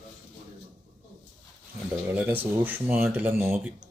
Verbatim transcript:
വളരെ സൂക്ഷ്മമായിട്ടെല്ലാം നോക്കി